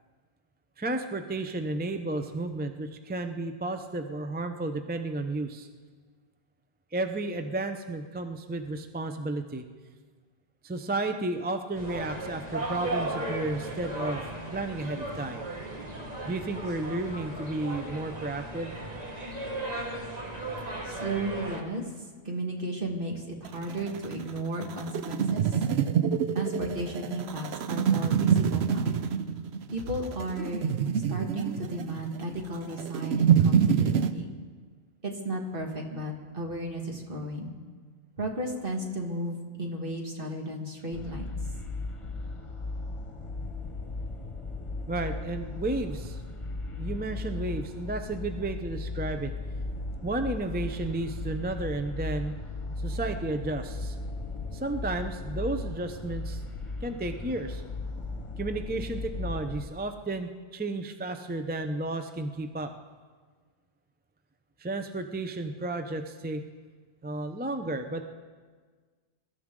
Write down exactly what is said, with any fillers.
Transportation enables movement which can be positive or harmful depending on use. Every advancement comes with responsibility. Society often reacts after problems appear instead of planning ahead of time. Do you think we're learning to be more proactive? Certainly, yes. Communication makes it harder to ignore consequences. Transportation impacts are more visible now. People are starting to demand ethical design and accountability. It's not perfect, but awareness is growing. Progress tends to move in waves rather than straight lines. Right, and waves. You mentioned waves, and that's a good way to describe it. One innovation leads to another, and then society adjusts. Sometimes those adjustments can take years. Communication technologies often change faster than laws can keep up. Transportation projects take uh, longer, but